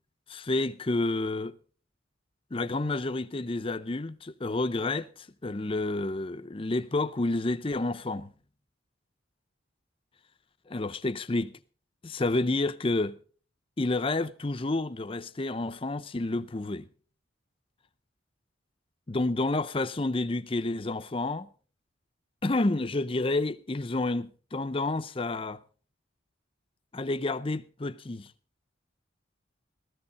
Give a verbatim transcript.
fait que la grande majorité des adultes regrettent le- l'époque où ils étaient enfants. Alors, je t'explique. Ça veut dire que ils rêvent toujours de rester enfants s'ils le pouvaient. Donc, dans leur façon d'éduquer les enfants, je dirais, ils ont une tendance à, à les garder petits.